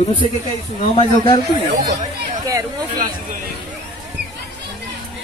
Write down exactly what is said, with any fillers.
Eu não sei o que é isso não, mas eu quero comer. Quero um ovinho.